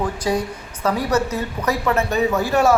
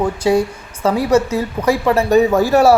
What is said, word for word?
போச்சே. சமீபத்தில் புகைப்படங்கள் வைரலாக